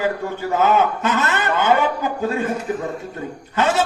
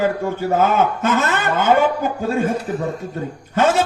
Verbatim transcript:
ತೋರಿಸಿದ ಬಾಳಪ್ಪ ಕುದುರೆ ಹತ್ತಿ ಬರ್ತಿದ್ರಿ. ಹೌದು.